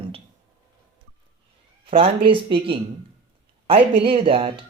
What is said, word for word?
Frankly speaking, I believe that